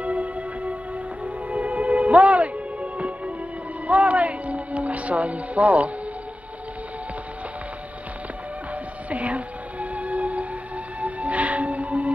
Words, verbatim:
Molly! Molly! I saw you fall. Oh, Sam.